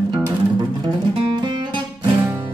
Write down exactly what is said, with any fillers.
(no speech)